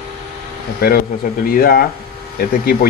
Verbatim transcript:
Espero su utilidad. Este equipo